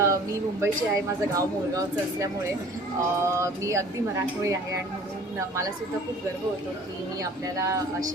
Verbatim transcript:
मी मुंबईची आहे, माझं गाव मोरगावचं असल्यामुळे मी अगदी मराठमोळी आहे आणि म्हणून मला सुद्धा खूप गर्व होतो की मी आपल्याला अशी